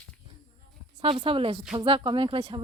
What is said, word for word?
sao sao lại thằng ra comment khai